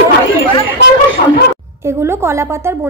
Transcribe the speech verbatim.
এগুলো কলা পাতার